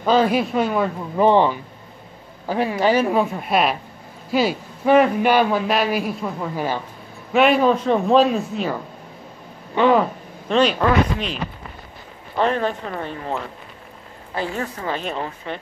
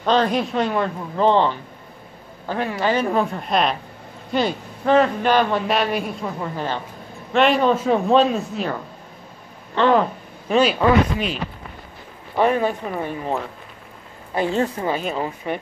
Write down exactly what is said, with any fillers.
Oh, he's saying what's wrong. I think I didn't vote for half. Okay, first down when that makes his first one out. Radical should have won this year. Oh, it really irks me. I don't like Twitter anymore. I used to like it, oh shit.